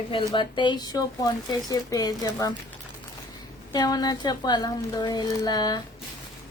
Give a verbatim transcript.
ফেলবা তেইশশো পঞ্চাশে পেয়ে যাবা। কেমন আছো আপু? আলহামদুলিল্লাহ।